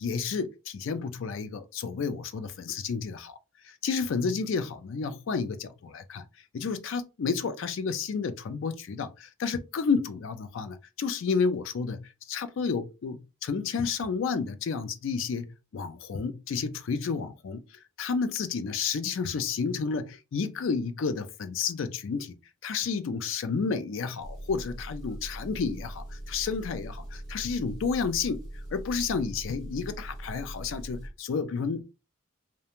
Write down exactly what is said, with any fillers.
也是体现不出来一个所谓我说的粉丝经济的好。其实粉丝经济好呢，要换一个角度来看，也就是它没错，它是一个新的传播渠道，但是更主要的话呢，就是因为我说的差不多有有成千上万的这样子的一些网红，这些垂直网红，他们自己呢实际上是形成了一个一个的粉丝的群体，它是一种审美也好，或者是它一种产品也好，它生态也好，它是一种多样性，而不是像以前一个大牌，好像就是所有比如说